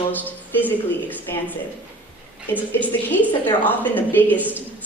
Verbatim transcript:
most physically expansive. It's, it's the case that they're often the biggest